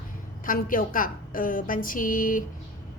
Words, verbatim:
ทำเกี่ยวกับเอ่อบัญชี